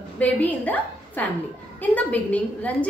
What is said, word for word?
baby in the family. In the beginning, Ranjit